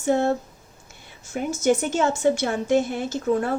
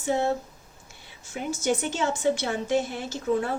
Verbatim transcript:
सब फ्रेंड्स, जैसे कि आप सब जानते हैं कि कोरोना